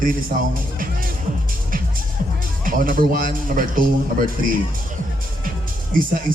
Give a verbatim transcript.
Three song. Oh, number one, number two, number three. Isa-isa.